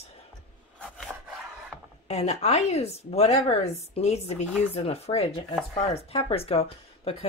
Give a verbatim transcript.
And I use whatever is, needs to be used in the fridge as far as peppers go, because